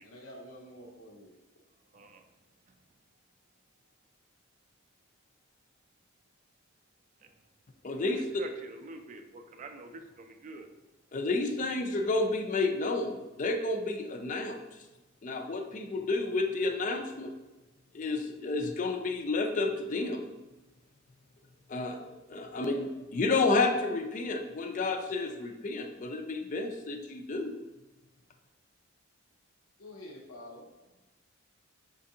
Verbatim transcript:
And I got one more for you. Uh-huh. Well, these th- a little bit because I know this is gonna be good. Uh, these things are gonna be made known. They're gonna be announced. Now, what people do with the announcement is is gonna be left up to them. Uh, I mean, you don't have to repent when God says repent, but it'd be best that you do.